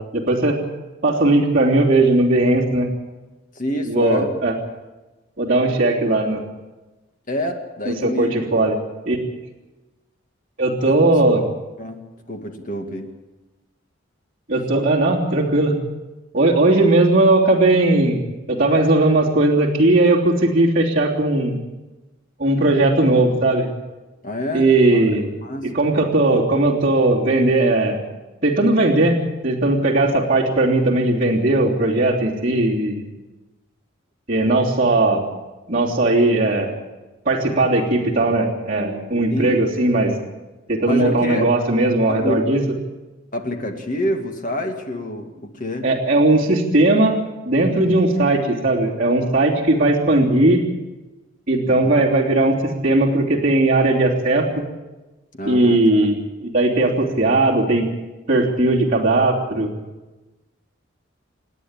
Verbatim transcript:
Depois você passa o link pra mim, eu vejo no Behance, né? Isso, Vou, é. é, vou dar um check lá no, É, no daí tu seu me. portfólio. E eu tô. Ah, desculpa te interromper. Eu tô. Ah, não, tranquilo. Ho- Hoje mesmo eu acabei. Eu tava resolvendo umas coisas aqui e aí eu consegui fechar com um projeto novo, sabe? Ah, é? Olha, que E, e massa. como que eu tô, como eu tô vender, é, tentando vender, tentando pegar essa parte para mim também de vender o projeto em si, e, e não só não só ir é, participar da equipe e tal, né? É, um emprego Sim. assim, mas tentando Mas o montar um que negócio é? mesmo ao redor O disso. aplicativo, site, o, o que é? É, é um sistema dentro de um site, sabe? É um site que vai expandir, então vai, vai virar um sistema porque tem área de acesso Ah, tá. e, e daí tem associado, tem perfil de cadastro.